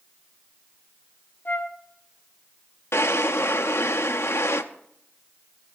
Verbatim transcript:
(no speech)